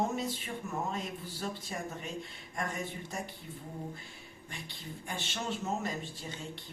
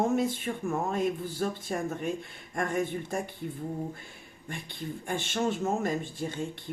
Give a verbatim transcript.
mais sûrement, et vous obtiendrez un résultat qui vous, bah, qui, un changement même, je dirais, qui